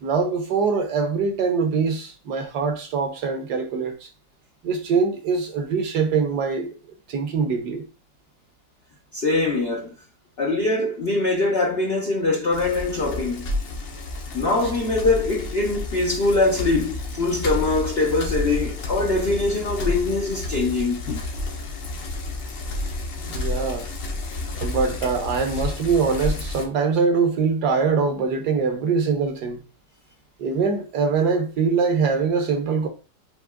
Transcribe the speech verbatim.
Now, before every ten rupees, my heart stops and calculates. This change is reshaping my thinking deeply. Same here. Earlier, we measured happiness in restaurant and shopping. Now we measure it in peaceful and sleep, full stomach, stable saving. Our definition of business is changing. Yeah, but uh, I must be honest, sometimes I do feel tired of budgeting every single thing. Even uh, when I feel like having a simple